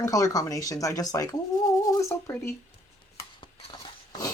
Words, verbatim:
color combinations. I just like, oh, so pretty.